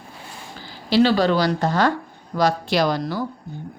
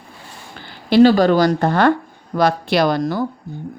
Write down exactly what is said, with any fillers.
ಇನ್ನು ಬರುವಂತಹ ವಾಕ್ಯವನ್ನು